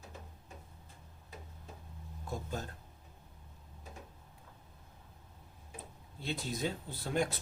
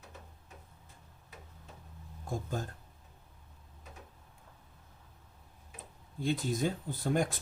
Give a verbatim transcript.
copper, ये चीज़ें उस समय